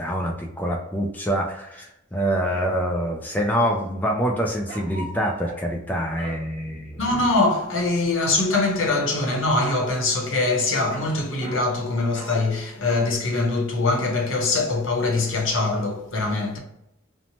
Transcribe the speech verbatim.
ha una piccola cuccia, eh, se no va molto a sensibilità, per carità. E... No, no, hai assolutamente ragione. No, io penso che sia molto equilibrato come lo stai eh, descrivendo tu, anche perché ho, se- ho paura di schiacciarlo, veramente.